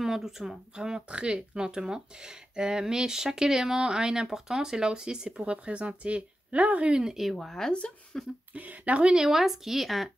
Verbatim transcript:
doucement, vraiment très lentement. Euh, mais chaque élément a une importance et là aussi c'est pour représenter la rune Ehwaz. La rune Ehwaz qui est un